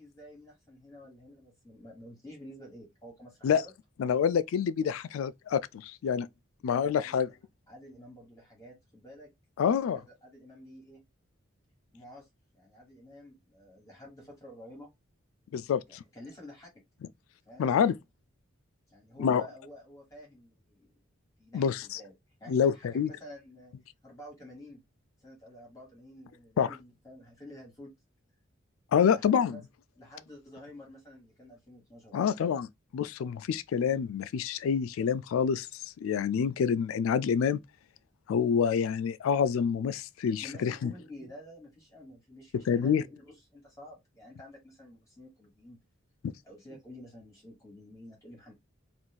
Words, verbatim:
ازاي مين احسن هنا ولا هنا، بس ما ما قلتليش بالنسبه لايه هو كمسرحيه لا بس. انا اقول لك ايه اللي بيضحكك اكتر يعني. ما اقول لك حاجه، عادل امام برضو ليه حاجات خد بالك. اه عادل امام ليه ايه معاصر يعني. عادل امام آه، لحد فتره قريبه بالظبط. كان لسه بيضحكك ما فاهم انا عارف. يعني هو ما هو هو فاهم يضحك بص ازاي. يعني لو شفت فيلم تاريخ مثلا أربعة وثمانين سنه أربعة وثمانين صح. فيلم فاهم فيلم الهلفوت اه لا لحد طبعا. لحد زهايمر مثلا اللي كان ألفين واثناشر اه ولا طبعا. بص ما فيش كلام، ما فيش اي كلام خالص يعني ينكر ان ان عادل امام هو يعني اعظم ممثل في تاريخ ممثل كوميدي. لا لا مفيش مش مش في مش حاجات تاريخ اللي بص انت صعب يعني. انت عندك مثلا الممثلين الكوميديين، او قلت لك قول لي مثلا الممثلين الكوميديين مين، هتقول لي محمد